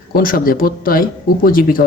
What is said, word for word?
কোন শব্দে প্রত্যয় উপজীবিকা